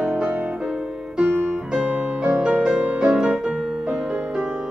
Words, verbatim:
(no speech)